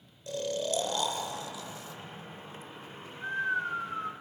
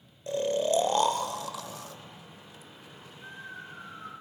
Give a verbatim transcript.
(no speech)